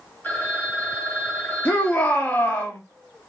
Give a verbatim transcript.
To, uh,